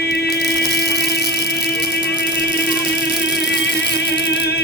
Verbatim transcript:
(no speech)